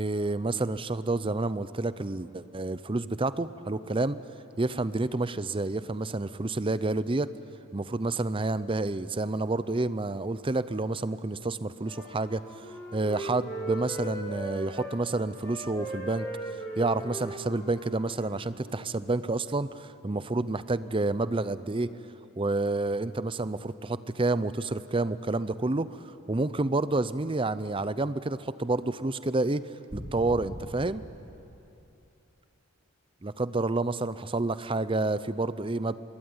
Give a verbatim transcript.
إيه مثلا الشخص دوت زي ما انا ما قلت لك ال- آه، الفلوس بتاعته حلو الكلام، يفهم دنيته ماشيه ازاي، يفهم مثلا الفلوس اللي هي جايه له ديت المفروض مثلا هيعمل بيها ايه. زي ما انا برضو ايه ما قلت لك اللي هو مثلا ممكن يستثمر فلوسه في حاجه، آه، حد مثلا آه، يحط مثلا فلوسه في البنك، يعرف مثلا حساب البنك ده مثلا عشان تفتح حساب بنك اصلا المفروض محتاج آه، مبلغ قد ايه، وانت مثلا المفروض تحط كام وتصرف كام والكلام ده كله. وممكن برضه يا زميلي يعني على جنب كده تحط برضه فلوس كده ايه للطوارئ، انت فاهم، لا قدر الله مثلا حصل لك حاجة في برضه ايه مبلغ